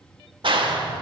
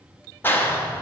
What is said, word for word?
(no speech)